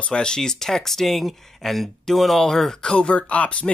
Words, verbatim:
So as she's texting and doing all her covert ops missions,